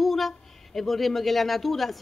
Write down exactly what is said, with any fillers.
E vorremmo che la natura